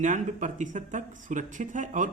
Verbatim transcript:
निन्यानवे प्रतिशत तक सुरक्षित है और